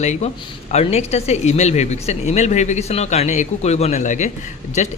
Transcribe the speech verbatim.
লাগিব। আৰু নেক্সট আছে ইমেইল ভেৰিফিকেশ্যন। ইমেইল ভেৰিফিকেশ্যনৰ কাৰণে একো কৰিব নালাগে, জাষ্ট